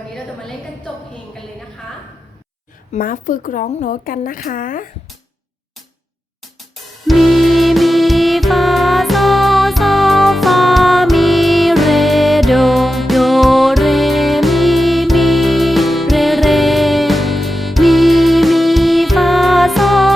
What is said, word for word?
วันนี้เราจะมาเล่นกันจบเพลงกันเลยนะคะมาฝึกร้องโน้ตกันนะคะมีมีฟาโซโซฟามีเรโดโดเรมีมีเรเรมีมีฟาโซ